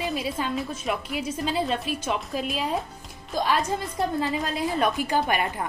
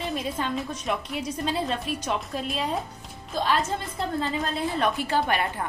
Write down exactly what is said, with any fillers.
मेरे सामने कुछ लौकी है जिसे मैंने रफली चॉप कर लिया है। तो आज हम इसका बनाने वाले हैं लौकी का पराठा।